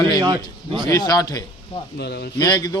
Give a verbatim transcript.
વીસ આઠે મેં કીધું